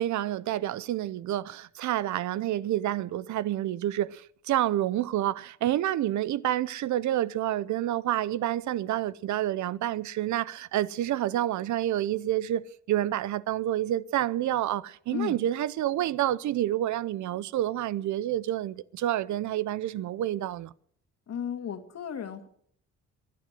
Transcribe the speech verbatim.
非常有代表性的一个菜吧，然后它也可以在很多菜品里就是这样融合。诶，那你们一般吃的这个折耳根的话，一般像你刚刚有提到有凉拌吃，那，呃，其实好像网上也有一些是有人把它当做一些蘸料啊。诶，那你嗯。觉得它这个味道具体如果让你描述的话，你觉得这个折耳根折耳根它一般是什么味道呢？嗯，我个人